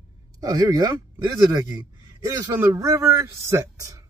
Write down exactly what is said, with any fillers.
Oh, here we go. It is a ducky. It is from the river set.